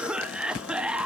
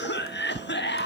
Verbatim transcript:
(no speech)